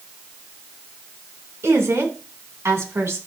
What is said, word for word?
Is it? asked Percy.